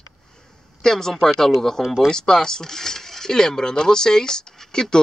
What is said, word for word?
Temos um porta-luva com um bom espaço. E lembrando a vocês que todos